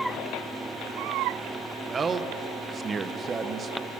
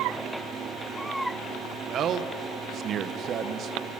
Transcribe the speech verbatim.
Well, sneered Sadness.